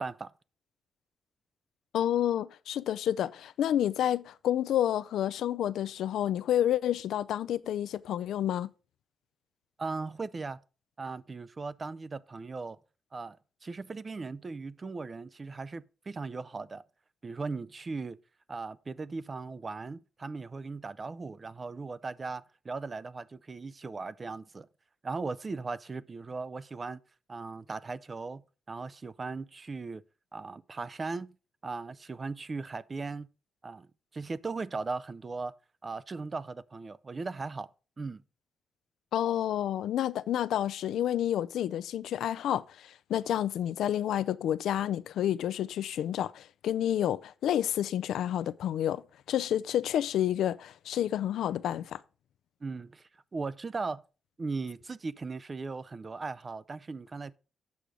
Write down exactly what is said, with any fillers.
办法。哦，是的，是的。那你在工作和生活的时候，你会认识到当地的一些朋友吗？嗯，会的呀。啊，比如说当地的朋友，啊，其实菲律宾人对于中国人其实还是非常友好的。比如说你去啊别的地方玩，他们也会跟你打招呼，然后如果大家聊得来的话，就可以一起玩儿这样子。然后我自己的话，其实比如说我喜欢嗯打台球，然后喜欢去啊爬山啊，喜欢去海边啊，这些都会找到很多啊志同道合的朋友，我觉得还好。嗯。哦，那倒那倒是，因为你有自己的兴趣爱好，那这样子你在另外一个国家，你可以就是去寻找跟你有类似兴趣爱好的朋友，这是这确实一个是一个很好的办法。嗯，我知道你自己肯定是也有很多爱好，但是你刚才